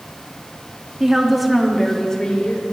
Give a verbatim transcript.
He held the throne barely three years.